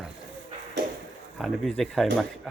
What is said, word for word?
Hani bizde kaymak